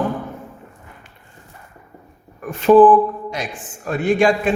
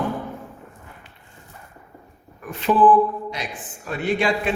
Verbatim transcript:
फोक x, और ये ज्ञात करने